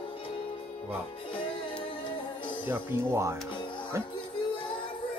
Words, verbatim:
好不好？比较变化呀。哎。